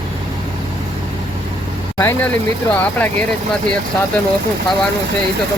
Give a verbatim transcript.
finally મિત્રો આપણા ગેરેજમાંથી એક સાધન ઓછું થવાનું છે એ તો